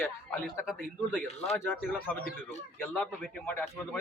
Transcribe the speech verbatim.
ಅಲ್ಲಿ ಇರ್ತಕ್ಕಂಥ ಹಿಂದುಳಿದ ಎಲ್ಲಾ ಜಾತಿಗಳ ಸ್ವಾಮೀಜಿಗಳು ಎಲ್ಲಾರನ್ನೂ ಭೇಟಿ ಮಾಡಿ ಆಶೀರ್ವಾದ ಮಾಡಿ